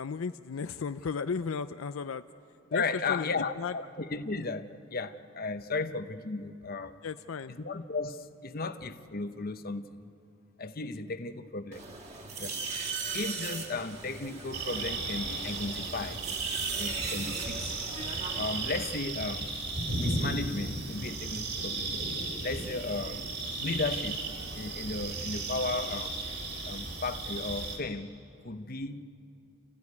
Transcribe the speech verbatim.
I'm moving to the next one because I don't even know how to answer that. All Next right. question Um. is Yeah. if you had, Okay, the thing is that yeah. Uh, sorry for breaking you. Um. yeah, it's fine. It's not just. It's not if follow follow something. I feel it's a technical problem. Yeah. If this um technical problem can be identified and it can be fixed. Um. Let's say um mismanagement could be a technical problem. Let's say um leadership in, in the in the power um, um factory or firm could be